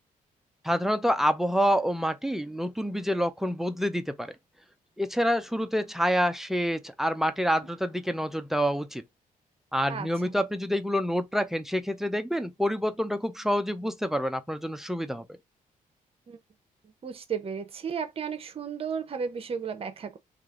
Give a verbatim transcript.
সাধারণত আবহাওয়া ও মাটি নতুন বীজের লক্ষণ বদলে দিতে পারে। এছাড়া শুরুতে ছায়া, সেচ আর মাটির আর্দ্রতার দিকে নজর দেওয়া উচিত। আর আচ্ছা। নিয়মিত আপনি যদি এগুলো নোট রাখেন সেক্ষেত্রে দেখবেন পরিবর্তনটা খুব সহজে বুঝতে পারবেন, আপনার জন্য সুবিধা হবে। হুম, বুঝতে পেরেছি। আপনি অনেক সুন্দরভাবে বিষয়গুলো ব্যাখ্যা